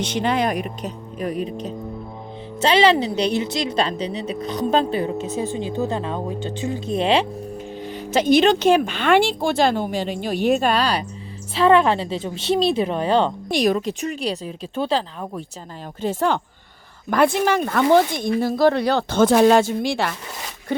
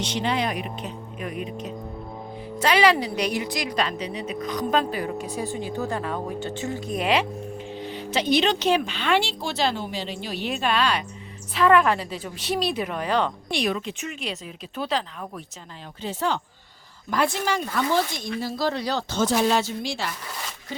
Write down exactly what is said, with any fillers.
지나요. 이렇게 이렇게 잘랐는데 일주일도 안 됐는데 금방 또 이렇게 새순이 돋아 나오고 있죠. 줄기에. 자, 이렇게 많이 꽂아 놓으면은요 얘가 살아가는데 좀 힘이 들어요. 이렇게 줄기에서 이렇게 돋아 나오고 있잖아요. 그래서 마지막 나머지 있는 거를요 더 잘라줍니다.